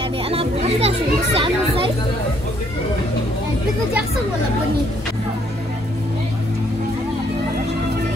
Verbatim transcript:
يعني انا بحب اشوف بصي عامله ازاي. يعني البيتزا دي احسن ولا البني؟